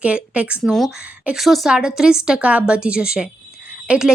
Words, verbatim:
કે ટેક્સનું એકસો સાડત્રીસ ટકા વધી જશે. એટલે